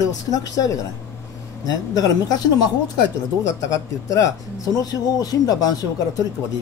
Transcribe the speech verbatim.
少なくしたわけじゃない、ね、だから昔の魔法使いっていうのはどうだったかって言ったら、うん、その手法を森羅万象からトリックまで